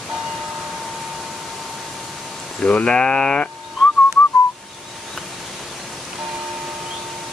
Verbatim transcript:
Lola.